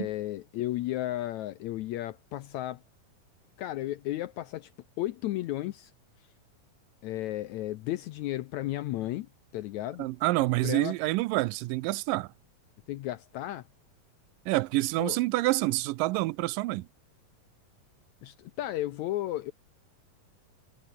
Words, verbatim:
É, eu ia, eu ia passar, cara, eu, eu ia passar tipo oito milhões é, é, desse dinheiro pra minha mãe, tá ligado? Ah, não, mas Pra ela aí, aí não vale, você tem que gastar. ter que gastar. É, porque senão você Pô, não tá gastando, você só tá dando pra sua mãe. tá, eu vou.